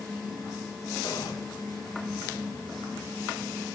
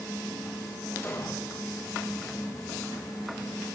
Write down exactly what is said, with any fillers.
(no speech)